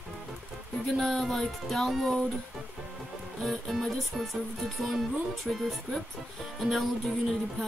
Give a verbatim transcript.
you're gonna like download uh, in my Discord server the join room trigger script and download the Unity pack.